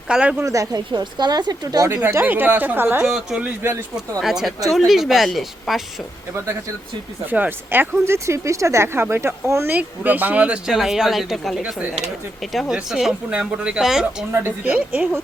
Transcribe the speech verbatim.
colour গুলো দেখাই shorts colour আছে টোটাল দুটো এটা একটা কালার চল্লিশ বিয়াল্লিশ পড়তে পারবে আচ্ছা চল্লিশ বিয়াল্লিশ পাঁচশো এবার দেখাচ্ছি এটা থ্রি পিস শর্টস এখন যে থ্রি পিসটা দেখাবো এটা অনেক বেশি ভাইরাল একটা কালেকশন এটা হচ্ছে সম্পূর্ণ এমব্রয়ডারি কাজ করা ওন্না ডিজিটাল